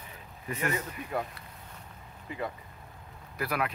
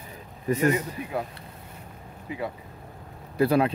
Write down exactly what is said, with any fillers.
This is the peacock. Peacock. There's one